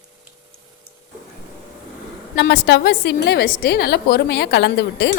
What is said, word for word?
நம்ம ஸ்டவ்வை சிம்லே வச்சுட்டு நல்லா பொறுமையாக கலந்து விட்டு